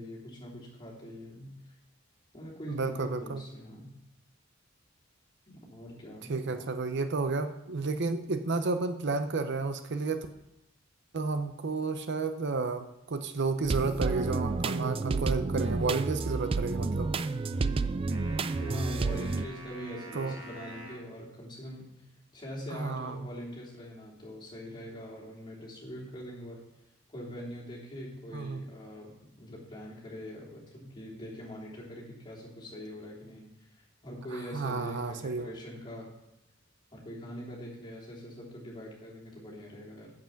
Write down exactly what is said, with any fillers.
ये कुछ ना कुछ खाते ही हैं। मतलब कोई बिल्कुल खाना तो बिल्कुल। इससे, हाँ। और क्या। ठीक है चलो ये तो हो गया। लेकिन इतना जो अपन प्लान कर रहे हैं उसके लिए तो, तो हमको शायद अ, कुछ लोगों की ज़रूरत पड़ेगी जो हम हम- हमको हेल्प करेंगे, वॉलंटियर्स की ज़रूरत पड़ेगी मतलब। हाँ, वॉलेंटियर्स का भी ऐसे तो लिस्ट बना लेंगे, और कम से कम छः से आठ हाँ वॉलेंटियर्स रहे ना तो सही रहेगा, और उनमें डिस्ट्रीब्यूट कर देंगे वर्क। कोई वेन्यू देखे, हाँ कोई हाँ अ, मतलब प्लान करे, मतलब कि देखे मॉनिटर करे कि क्या सब कुछ सही हो रहा है कि नहीं। और कोई ऐसे हाँ हाँ देखे सही है। डेकोरेशन का, और कोई खाने का देखे, ऐसे ऐसे सब तो डिवाइड कर देंगे तो बढ़िया रहेगा यार।